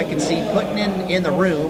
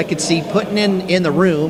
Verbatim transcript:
I could see putting in in the room